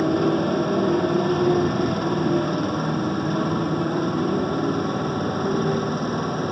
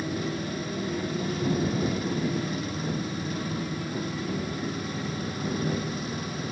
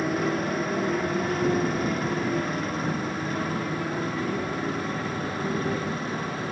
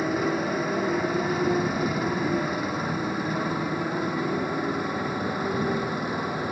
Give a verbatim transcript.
(no speech)